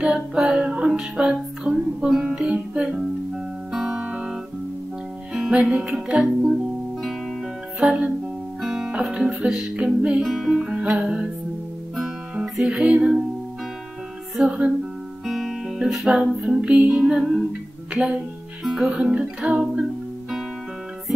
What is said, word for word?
der Ball und schwarz drumrum die Welt. Meine Gedanken fallen auf den frisch gemähten Rasen. Sirenen surren im Schwarm von Bienen, gleich gurrende Tauben